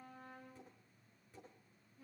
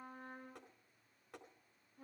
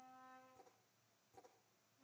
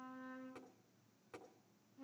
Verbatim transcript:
(no speech)